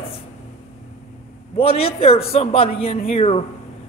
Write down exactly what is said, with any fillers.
What if there's somebody in here